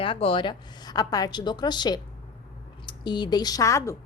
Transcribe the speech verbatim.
agora a parte do crochê. E deixado